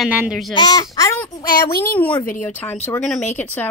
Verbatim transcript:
And then there's a... Uh, I don't... Uh, we need more video time, so we're going to make it so